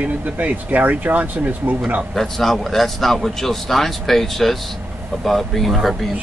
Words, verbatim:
In the debates, Gary Johnson is moving up. That's not what that's not what Jill Stein's page says about being well, her being